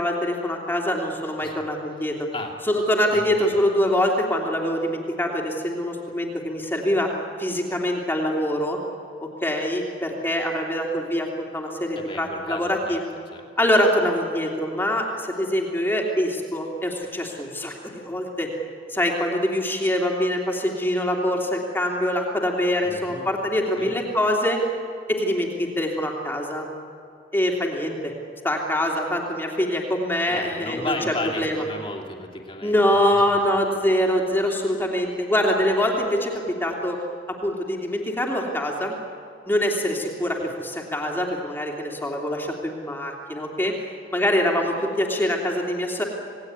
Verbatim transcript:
il telefono a casa non sono mai tornata indietro. Ah, Sono tornata indietro solo due volte quando l'avevo dimenticato ed essendo uno strumento che mi serviva fisicamente al lavoro, okay, perché avrebbe dato il via a tutta una serie e di beh, in quel pratiche caso lavorative, certo, cer allora tornavo indietro. Ma se ad esempio io esco, è successo un sacco di volte, sai quando devi uscire, bambina, il passeggino, la borsa, il cambio, l'acqua da bere, insomma porta dietro sì, mille cose e ti dimentichi il telefono a casa. E fa niente, sta a casa, tanto mia figlia è con me non e non va in c'è panico problema. come molti praticamente. No, no, zero, zero assolutamente. Guarda, delle volte invece è capitato appunto di dimenticarlo a casa, non essere sicura che fosse a casa, perché magari, che ne so, l'avevo lasciato in macchina, ok? Magari eravamo tutti a cena a casa di mia sorella